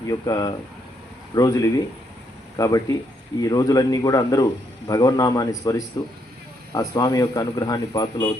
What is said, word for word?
ఈ యొక్క రోజులు ఇవి. కాబట్టి ఈ రోజులన్నీ కూడా అందరూ భగవన్నామాన్ని స్మరిస్తూ ఆ స్వామి యొక్క అనుగ్రహాన్ని పాత్రలు